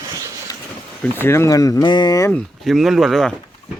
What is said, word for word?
เป็นสีน้ำเงินแม่นสีน้ำเงินรวดเลยว่ะ